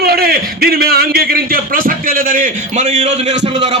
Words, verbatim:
దీన్ని మేము అంగీకరించే ప్రసక్తే లేదని మనం ఈ రోజు నిరసనల ద్వారా